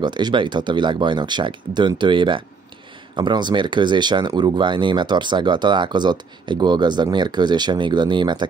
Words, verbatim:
és bejutott a világbajnokság döntőjébe. A bronzmérkőzésen Uruguay Németországgal találkozott, egy gólgazdag mérkőzésen végül a németek